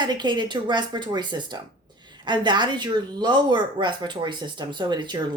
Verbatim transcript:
dedicated to respiratory system. And that is your lower respiratory system. So it is your